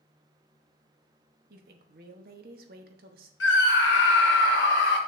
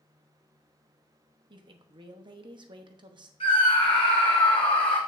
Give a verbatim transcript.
You think real ladies wait until the...